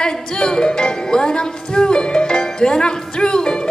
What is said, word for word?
I do when I'm through, then I'm through.